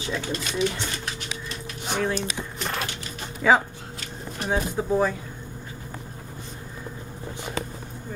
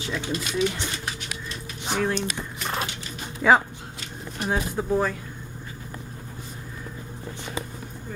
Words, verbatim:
Check and see. Aileen. Yep. And that's the boy.